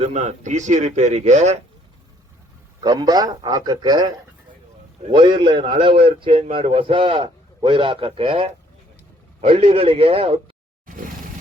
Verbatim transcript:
ಇದನ್ನ T C ರಿಪೇರಿಗೆ, ಕಂಬ ಹಾಕಕ್ಕೆ, ವೈರ್ ಲೈನ್ ಹಳೆ ವೈರ್ ಚೇಂಜ್ ಮಾಡಿ ಹೊಸ ವೈರ್ ಹಾಕಕ್ಕೆ, ಹಳ್ಳಿಗಳಿಗೆ